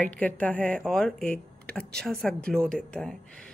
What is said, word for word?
करता है और एक अच्छा सा ग्लो देता है।